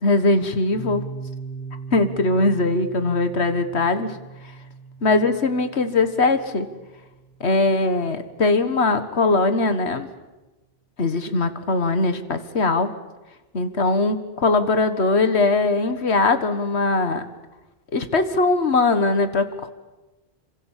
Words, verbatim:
Resident Evil, entre uns aí, que eu não vou entrar em detalhes. Mas esse Mickey dezessete é, tem uma colônia, né? Existe uma colônia espacial. Então, o colaborador ele é enviado numa expedição humana, né? Para